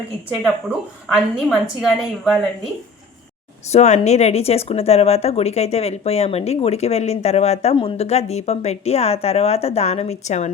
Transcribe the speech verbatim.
ఇచ్చేటప్పుడు అన్నీ మంచిగానే ఇవ్వాలండి. సో అన్నీ రెడీ చేసుకున్న తర్వాత గుడికి అయితే వెళ్ళిపోయామండి. గుడికి వెళ్ళిన తర్వాత ముందుగా దీపం పెట్టి ఆ తర్వాత దానం ఇచ్చామండి.